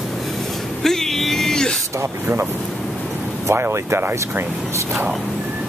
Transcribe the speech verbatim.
Stop, you're gonna violate that ice cream. Stop.